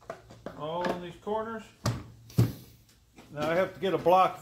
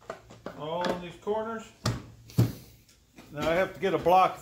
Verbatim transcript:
all on these corners. Now I have to get a block